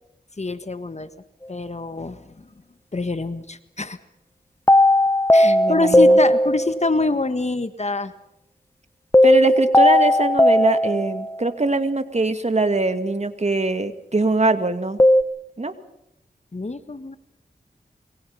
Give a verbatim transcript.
Sí, el segundo ese, pero, pero lloré mucho. Me Pero sí imagino. está, pero sí está muy bonita. Pero la escritora de esa novela, eh, creo que es la misma que hizo la del niño que, que es un árbol, ¿no? ¿No? Niño con